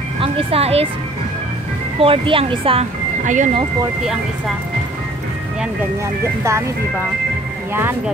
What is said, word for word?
Ang isa is forty ang isa. Ayun, no, forty ang isa. Yan, ganyan. Ang dami, diba? Yan, ganyan.